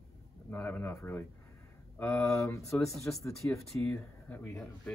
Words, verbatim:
not have enough really. Um, so this is just the T F T that we have been